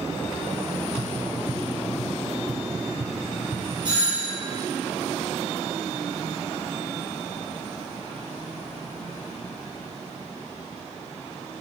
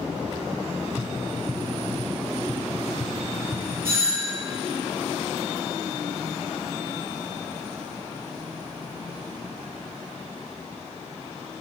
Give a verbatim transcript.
(no speech)